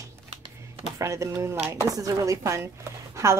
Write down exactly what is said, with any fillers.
in front of the moonlight. This is a really fun Halloween